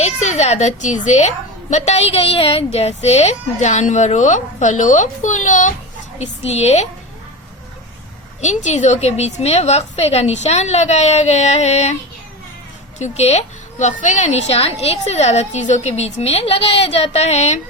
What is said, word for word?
एक से ज्यादा चीजें बताई गई है, जैसे जानवरों, फलों, फूलों। इसलिए इन चीजों के बीच में वक्फे का निशान लगाया गया है, क्योंकि वक्फे का निशान एक से ज्यादा चीजों के बीच में लगाया जाता है।